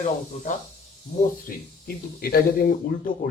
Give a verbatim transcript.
অংশটা মসৃণ, কিন্তু এটা যদি আমি উল্টো করি